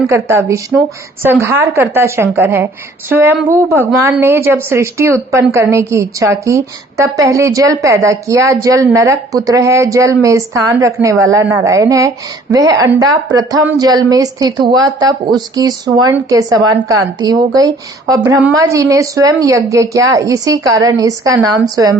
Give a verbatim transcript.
करता विष्णु, संहार करता शंकर है। स्वयंभू भगवान ने जब सृष्टि उत्पन्न करने की इच्छा की तब पहले जल पैदा किया। जल नरक पुत्र है, जल में स्थान रखने वाला नारायण है। वह अंडा प्रथम जल में स्थित हुआ, तब उसकी स्वर्ण के समान कांति हो गई और ब्रह्मा जी ने स्वयं यज्ञ किया। इसी कारण इसका नाम स्वयं